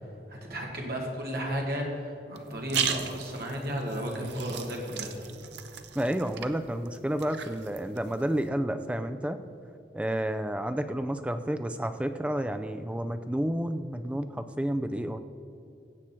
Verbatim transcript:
هتتحكم بقى في كل حاجة عن طريق الأقمار الصناعية دي على وجه الكرة الأرضية كلها. ما ايوه بقول لك المشكله بقى في ال... ده ما ده اللي يقلق، فاهم انت؟ آه عندك ايلون ماسك على فكره، بس على فكره يعني هو مجنون مجنون حرفيا بالاي اي.